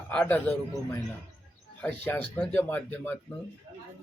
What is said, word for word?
आठ हजार रुपये महिना हा शासनाच्या माध्यमातून